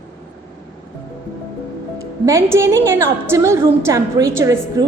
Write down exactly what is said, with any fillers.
Maintaining an optimal room temperature is crucial.